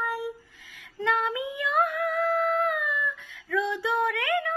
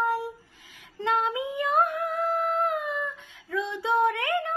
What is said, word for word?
নামিয়া